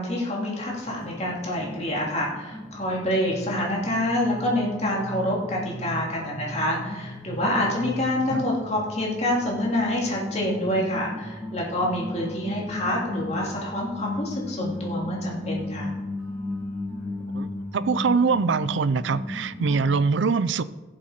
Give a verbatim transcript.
ที่เขามีทักษะในการไกล่เกลี่ยค่ะคอยเบรกสถานการณ์แล้วก็เน้นการเคารพกติกากันนะคะหรือว่าอาจจะมีการกำหนดขอบเขตการสนทนาให้ชัดเจนด้วยค่ะแล้วก็มีพื้นที่ให้พักหรือว่าสะท้อนความรู้สึกส่วนตัวเมื่อจำเป็นค่ะถ้าผู้เข้าร่วมบางคนนะครับมีอารมณ์ร่วมสุข